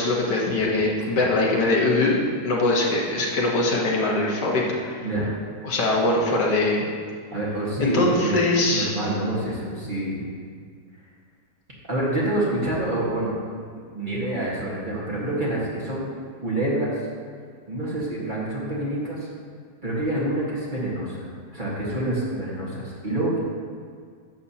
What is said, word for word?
lo que te decía, que verla y que me dé uh, no puede ser, es que no puede ser mi animal favorito. Yeah. O sea, bueno, fuera de... A ver, pues sí, entonces... Normal, no sé si... A ver, yo tengo escuchado, bueno, ni idea sobre el tema, pero creo que las que son culebras, no sé si son pequeñitas, pero que hay alguna que es venenosa, o sea, que suelen ser venenosas. Y luego